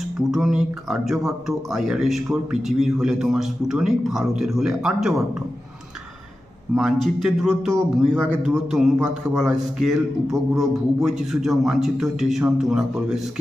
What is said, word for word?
Sputnik Aryabhata, IRS four পৃথিবীর হলে তোমার স্পুটনিক, ভারতের হলে আর্যভট্ট। মানচিত্রের দূরত্ব ও ভূমিভাগের দূরত্ব অনুপাতকে বলা হয় স্কেল। উপগ্রহ ভূবৈচিত্র্যসূচক মানচিত্র স্টেশন তোমরা করবে স্কেল।